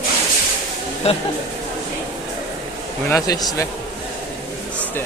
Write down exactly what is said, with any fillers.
胸フェイスねして